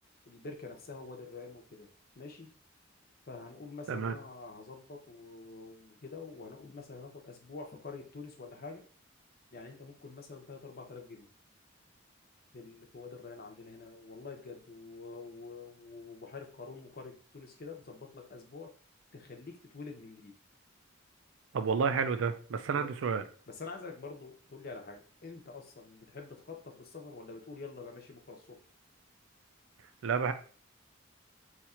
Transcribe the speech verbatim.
البركه نفسها ووادي الريان وكده. ماشي. فهنقول مثلا إن تمام. انا هظبط وكده، وهنقول مثلا هناخد اسبوع في قريه تونس ولا حاجه. يعني انت ممكن مثلا تلاتة اربعة آلاف جنيه في ال- في وادي الريان عندنا هنا والله بجد، و- و- وبحيره قارون وقريه تونس كده تظبط لك اسبوع تخليك تتولد من جديد. طب والله حلو ده، بس انا عندي سؤال. بس انا عايزك برضو تقول لي على حاجه، انت اصلا بتحب تخطط للسفر ولا بتقول يلا انا ماشي بكره الصبح؟ لا،